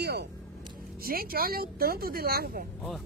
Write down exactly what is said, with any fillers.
Gente, olha o tanto de larva. Ó.